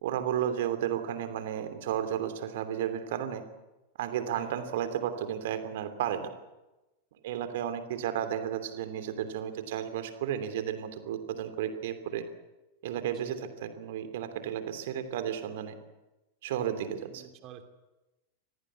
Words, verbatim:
ওরা বলল যে ওদের ওখানে মানে ঝড় জলোচ্ছ্বাস হাবিজাবির কারণে আগে ধান-টান ফলাইতে পারত কিন্তু এখন আর পারে না। এলাকায় অনেকেই যারা দেখা যাচ্ছে যে নিজেদের জমিতে চাষবাস করে নিজেদের মতো করে উৎপাদন করে খেয়ে পরে এলাকায় বেঁচে থাকতো এখন ওই এলাকা-টেলাকা ছেড়ে কাজের সন্ধানে শহরের দিকে যাচ্ছে। শহরে